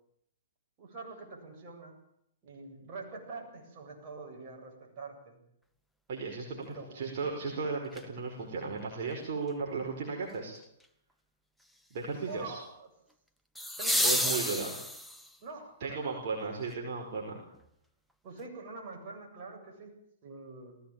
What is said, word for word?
usar lo que te funciona y respetarte, sobre todo diría respetarte. Oye, si esto, no, si esto, si esto de la aplicación no me funciona, ¿me pasarías tú la, la rutina que haces? ¿De ejercicios? ¿O es muy dura? No. Tengo mancuerna, sí, tengo mancuerna. Pues sí, con una mancuerna, claro que sí. Sin,